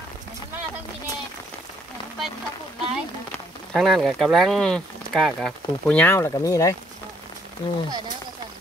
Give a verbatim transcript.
มันมาทั้งพี่แน่มันไปทั้งฝุ่นร้ายทั้งนั้นกับกำลังกะกับผู้ผู้ยาวแล้วก็มีเลยอืม